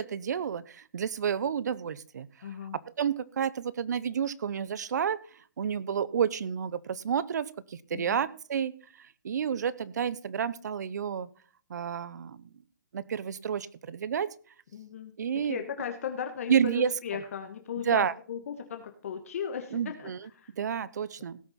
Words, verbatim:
это делала для своего удовольствия. А Ага. потом какая-то вот одна видюшка у неё зашла, у неё было очень много просмотров, каких-то Мгм. реакций, и уже тогда "Инстаграм" стал её, ам, на первой строчке продвигать. Мгм. Такие И такая стандартная и история резко. успеха. Не Да. получалось, не получалось, а потом как получилось. Мгм. Да, точно.